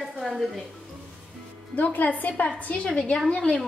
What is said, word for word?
quatre-vingt degrés. Donc là c'est parti, je vais garnir les